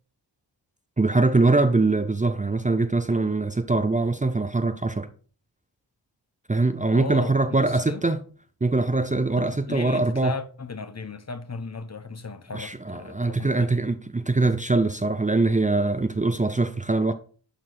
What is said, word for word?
وبيحرك الورقة بال- بالظهر، يعني مثلا جبت مثلا ستة وأربعة مثلا، فأنا أحرك عشرة. فاهم؟ أو ممكن اه أحرك ورقة بس ستة، ممكن أحرك س- ورقة ستة ليه وورقة ليه أربعة. تتلعب بناردين؟ ما تتلعب بنرد نرد واحد مثلا، هتحرك عش... آه، انت كده انت ورقتين. انت أنت كده هتتشل الصراحه، لان هي انت بتقول سبعتاشر في الخانه الواحده.